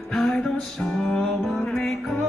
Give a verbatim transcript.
太多所望未講。